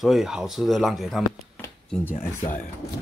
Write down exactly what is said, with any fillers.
所以好吃的让给他们。金奖 S I。